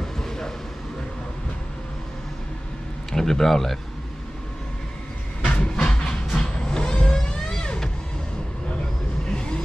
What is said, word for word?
Det blir bra, Leif.